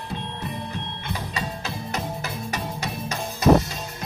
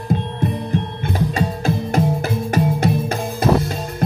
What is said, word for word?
(no speech)